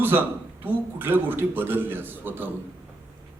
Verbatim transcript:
तू सांग, तू कुठल्या गोष्टी बदलल्यास स्वतःहून?